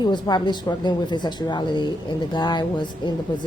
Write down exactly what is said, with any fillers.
He was probably struggling with his sexuality, and the guy was in the position